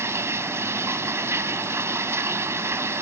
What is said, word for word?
(no speech)